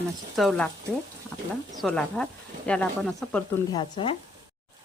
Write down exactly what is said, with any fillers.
अशी चव लागते आपला सोला भात. याला आपण असं परतून घ्यायचं आहे.